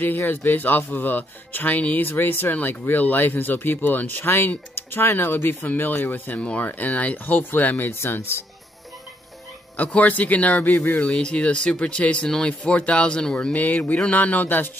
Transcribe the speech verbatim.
Here is based off of a Chinese racer in like real life, and so people in China China would be familiar with him more, and I hopefully that made sense. Of course, he can never be re-released. He's a super chase, and only four thousand were made. We do not know if that's